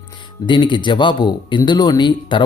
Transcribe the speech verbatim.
దీనికి జవాబు ఇందులోని తర